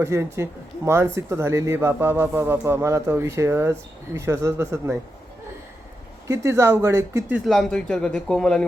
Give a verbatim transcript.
अशी यांची मानसिकता झालेली आहे. बापा बापा बापा मला तो विषयच विश्वासच बसत नाही. कितीच अवघड आहे, कितीच लांबचा विचार करते कोमल आणि